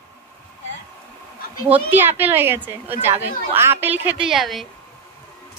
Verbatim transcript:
ভর্তি আপেল হয়ে গেছে, ও যাবে, ও আপেল খেতে যাবে।